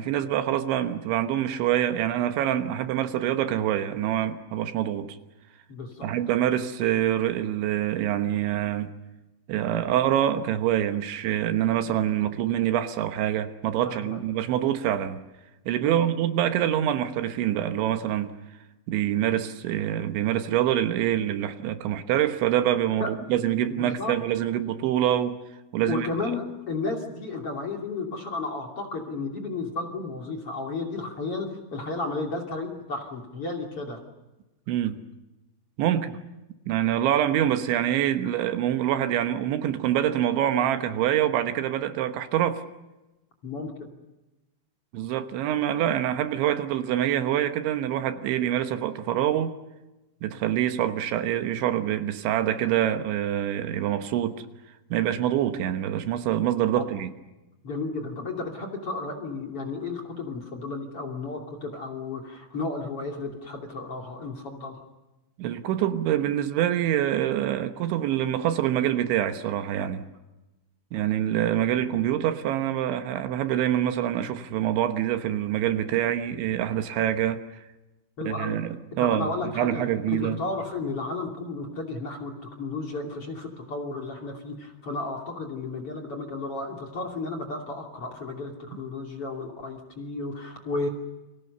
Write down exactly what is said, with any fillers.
في ناس بقى خلاص بقى بتبقى عندهم مش هواية، يعني أنا فعلا أحب أمارس الرياضة كهواية، إن هو مبقاش مضغوط. بالظبط. أحب أمارس آه، ر- ال- يعني آه، آه، أقرأ كهواية، مش آه، إن أنا مثلا مطلوب مني بحث أو حاجة ما أضغطش، ما أبقاش مضغوط فعلا. اللي بيبقى اه. مضغوط بقى كده اللي هم المحترفين بقى، اللي هو مثلا بيمارس آه، بيمارس رياضة للإيه لل- كمحترف، فده بقى بيبقى مضغوط، لا، لازم يجيب مكسب بالظبط. ولازم يجيب بطولة و- ولازم وكمان يبقى. الناس دي، النوعيه دي من البشر، انا اعتقد ان دي بالنسبه لهم وظيفه، او هي دي الحياه، الحياه العمليه، ده الكارير بتاعهم، تهيألي كده. مم. ممكن، يعني الله اعلم بيهم، بس يعني ايه ل- ممكن الواحد يعني ممكن تكون بدأت الموضوع معاه كهواية وبعد كده بدأت كاحتراف. ممكن. بالظبط. انا ما لا انا احب الهواية تفضل زي ما هي هواية كده، ان الواحد ايه بيمارسها في وقت فراغه، بتخليه يشعر بالشع... يشعر ب- بالسعادة كده، آه، يبقى مبسوط، ما يبقاش مضغوط، يعني ما يبقاش مصدر مصدر ضغط طب ليه. جميل جدا. طب انت بتحب تقرا ايه؟ يعني ايه الكتب المفضله ليك، او نوع الكتب، او نوع الهوايات اللي بتحب تقراها المفضل؟ الكتب بالنسبة لي آه، كتب الخاصة بالمجال بتاعي الصراحة، يعني يعني مجال الكمبيوتر، فأنا بح- بحب دايما مثلا أشوف موضوعات جديدة في المجال بتاعي، إيه أحدث حاجة. حلو قوي. آه طب انا آه، اقول لك أتعلم حاجه، حاجة انت جديدة. تعرف ان العالم كله متجه نحو التكنولوجيا، انت شايف التطور اللي احنا فيه، فانا اعتقد ان مجالك ده مجال رائع. انت تعرف ان انا بدات اقرا في مجال التكنولوجيا والاي تي